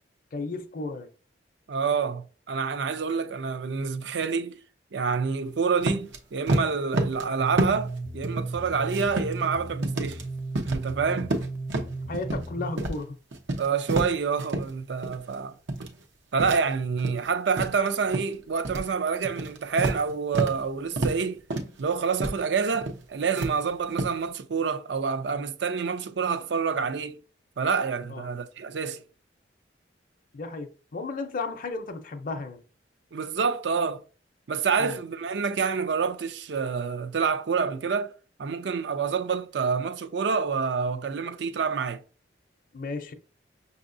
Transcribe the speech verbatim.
كيف كوره. اه انا انا عايز اقول لك، انا بالنسبه لي يعني الكوره دي يا اما ال- ال- العبها، يا اما اتفرج عليها، يا اما العبها كبلاي ستيشن. انت فاهم؟ حياتك كلها كوره. آه شويه اه انت ف... فلا يعني، حتى حتى مثلا ايه، وقت مثلا ابقى راجع من امتحان او او لسه ايه، لو خلاص هاخد اجازه، لازم اظبط مثلا ماتش كوره، او ابقى مستني ماتش كوره هتفرج عليه. فلا يعني ده, اه ده شيء اساسي. دي حقيقة، المهم ان انت تعمل حاجه انت بتحبها يعني. بالظبط اه. بس عارف، مم. بما انك يعني مجربتش آه، تلعب كوره قبل كده، ممكن ابقى اظبط آه، ماتش كوره و- واكلمك تيجي تلعب معايا. ماشي.